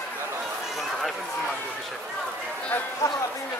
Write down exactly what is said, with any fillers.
우선 다 알프스 망고 드셔.